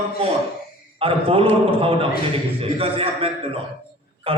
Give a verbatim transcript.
more. Because they have met the Lord.